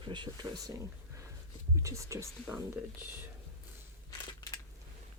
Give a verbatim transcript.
pressure dressing, which is just bandage.